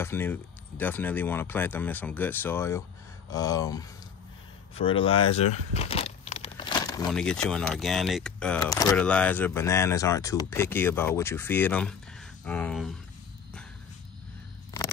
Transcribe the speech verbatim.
Definitely, definitely want to plant them in some good soil. Um, fertilizer. You want to get you an organic uh, fertilizer. Bananas aren't too picky about what you feed them. Um,